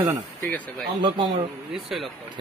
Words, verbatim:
ঠিক আছে ভাই, লগ পাম আৰু নিশ্চয় লগ পাম।